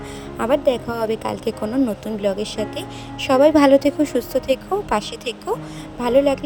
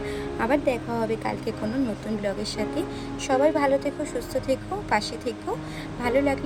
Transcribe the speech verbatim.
আবার দেখা হবে কালকে কোনো নতুন ব্লগের সাথে। সবাই ভালো থেকো, সুস্থ থেকো, পাশে থেকো। ভালো লাগলে